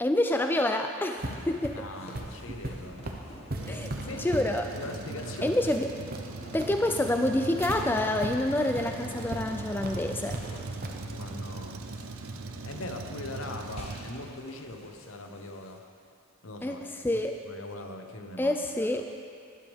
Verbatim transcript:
E invece era viola. Giuro. E invece perché poi è stata modificata in onore della Casa d'Orange olandese. Ma no. È bella pure la rapa, è molto vicino forse alla rapa viola. Non lo so. Eh sì. Eh sì.